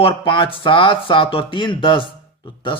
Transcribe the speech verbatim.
और पांच सात, सात और तीन दस, तो दस